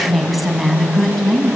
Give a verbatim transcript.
makes a man a good link.